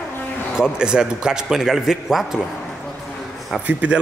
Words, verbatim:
Qual, essa é a Ducati Panigale V quatro. A F I P dela